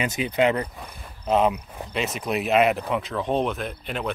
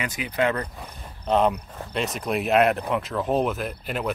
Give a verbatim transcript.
landscape fabric. Um, basically, I had to puncture a hole with it, in it with